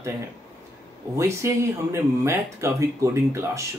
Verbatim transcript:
हैं। वैसे ही हमने मैथ का भी कोडिंग क्लास